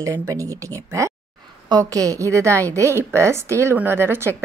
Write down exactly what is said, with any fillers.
Learn பண்ணிக்கிட்டீங்க இப்போ. Okay, இதுதான் இது. இப்போ ஸ்டீல் இன்னொரு தடவை செக்